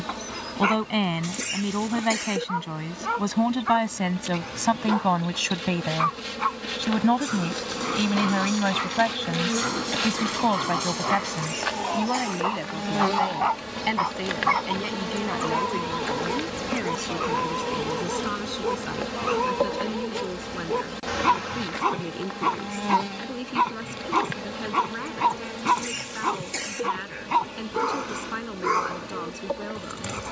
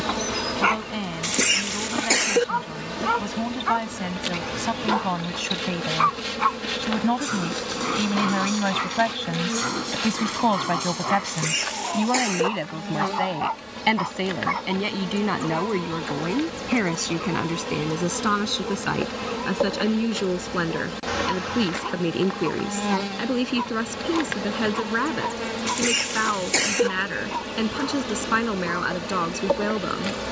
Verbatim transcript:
Although Anne, amid all her vacation joys, was haunted by a sense of something gone which should be there, she would not admit, even in her inmost reflections, that this was caused by Gilbert's absence. You are in need of both my faith and a sailor, and yet you do not know where you are going? Paris, you can understand, was astonished at the sight of such unusual splendor, and the police have made inquiries. I believe he thrusts pins through the heads of rabbits. He makes fowls eat madder, and punches the spinal marrow out of dogs with whalebone.